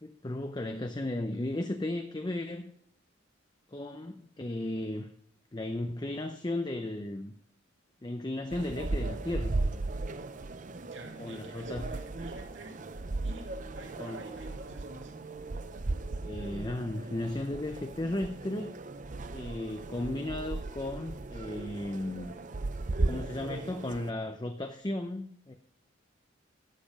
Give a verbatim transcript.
provoca la decasión del año. Y ese tenía que ver con eh, la inclinación del, la inclinación del eje de la Tierra, Ya, con ¿y la quién es el rotación, presidente? Y hay, con hay, hay procesos más. eh, la inclinación del eje terrestre eh, combinado con, eh, ¿cómo se llama esto? Con la rotación